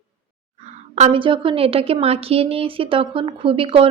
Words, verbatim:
আমি যখন এটাকে মাখিয়ে নিয়েছি তখন খুবই গরম